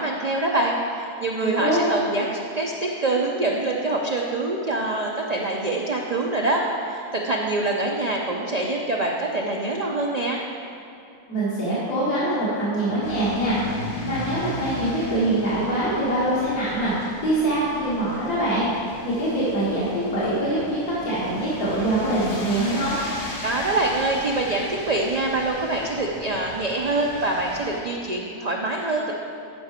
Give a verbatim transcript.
Mình theo đó bạn, nhiều người họ sẽ tự dán cái sticker hướng dẫn lên cái hộp sơ cứu cho có thể là dễ tra cứu rồi đó. Thực hành nhiều lần ở nhà cũng sẽ giúp cho bạn có thể là nhớ lâu hơn nè. Mình sẽ cố gắng là thực hành nhiều ở nhà nha. Mà nếu mình mang những thiết bị hiện đại quá như ba lô xe nặng nè, đi xa không kịp mở đó bạn, thì cái việc mà giảm thiết bị có giúp chúng tất cả cảm giác tự do của mình nhẹ không? Có đó bạn ơi, khi mà giảm thiết bị nha, ba lô của bạn sẽ được, ờ, nhẹ hơn và bạn sẽ được di chuyển thoải mái hơn.